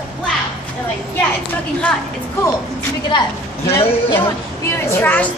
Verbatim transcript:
Wow. They're like, yeah, it's fucking hot. It's cool. Let's pick it up. You know, you know, you know, trash.